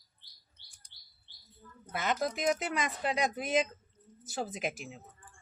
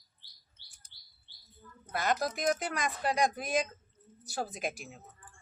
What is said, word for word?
ভাত অতি অতি মাছ কয়টা ধুয়ে সবজি কাটি নেব।